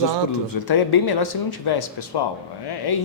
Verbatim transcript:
Exato. Produtos. Ele estaria bem melhor se ele não tivesse, pessoal. É, é